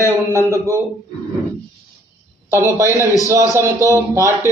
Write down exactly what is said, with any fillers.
ఉన్నందుకు తమ పైన విశ్వాసంతో పార్టీ